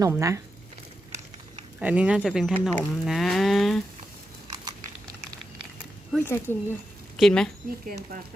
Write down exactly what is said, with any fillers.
ขนมนะอันนี้น่าจะเป็นขนมนะเฮ้ยจะกินเลยกินไหมนี่เกมปลา